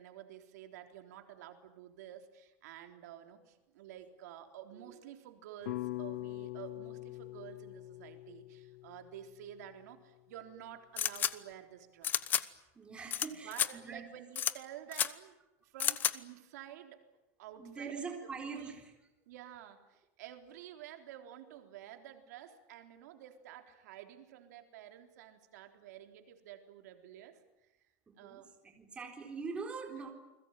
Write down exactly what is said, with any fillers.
whenever they say that you're not allowed to do this. And uh, you know like uh, uh, mostly for girls, uh, we uh, mostly for girls in the society, uh, they say that you know you're not allowed to wear this dress. Yeah. But like when you tell them from inside, There outside, is a fire. yeah, everywhere they want to wear the dress, and you know they start hiding from their parents and start wearing it if they're too rebellious. uh, Yes, exactly. You know, no.